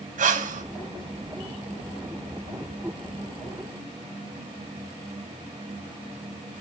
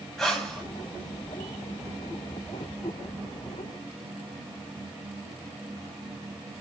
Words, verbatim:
(no speech)